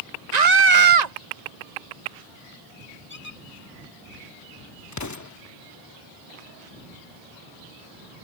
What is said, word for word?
(no speech)